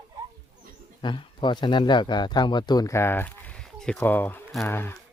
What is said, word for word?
นะเพราะฉะนั้นแล้วก็ทางบ่ตูนก็สิขออ่า